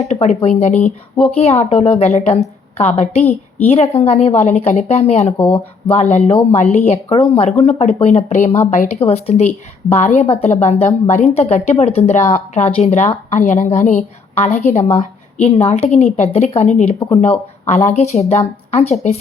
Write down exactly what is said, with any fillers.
పడిపోయిందని ఒకే ఆటోలో వెళ్ళటం. కాబట్టి ఈ రకంగానే వాళ్ళని కలిపామే అనుకో, వాళ్ళల్లో మళ్ళీ ఎక్కడో మరుగున పడిపోయిన ప్రేమ బయటకు వస్తుంది, భార్యాభర్తల బంధం మరింత గట్టిపడుతుందిరా రాజేంద్ర అని అనగానే, అలాగేనమ్మా, ఇన్నాళ్ళకి నీ పెద్దరికాన్ని నిలుపుకున్నావు, అలాగే చేద్దాం అని చెప్పేసి